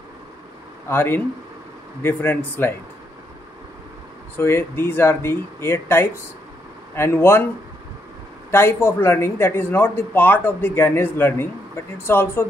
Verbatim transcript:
are in different slide. So these are the eight types, and one type of learning that is not the part of the Ganesh learning, but it's also